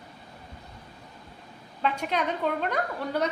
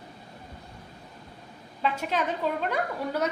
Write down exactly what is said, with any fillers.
বাচ্চাকে আদর করবো না, অন্য